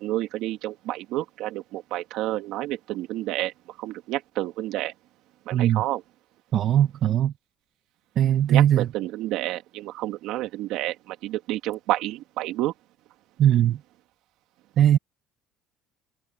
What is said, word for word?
Ngươi phải đi trong bảy bước ra được một bài thơ nói về tình huynh đệ mà không được nhắc từ huynh đệ. Bạn thấy khó không? Có, có. Thế, thế Nhắc về thì... tình huynh đệ nhưng mà không được nói về huynh đệ, mà chỉ được đi trong bảy bảy bước. Ừ. Thế